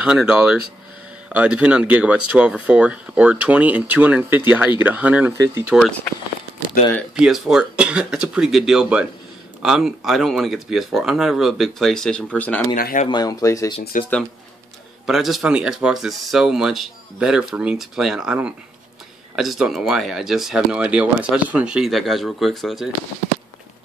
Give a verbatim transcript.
one hundred dollars, uh, depending on the gigabytes, twelve or four, or twenty and two hundred fifty. How you get one hundred fifty towards the P S four. That's a pretty good deal, but I'm I don't want to get the P S four. I'm not a real big PlayStation person. I mean, I have my own PlayStation system, but I just found the Xbox is so much better for me to play on. I don't, I just don't know why. I just have no idea why. So I just want to show you that, guys, real quick. So that's it.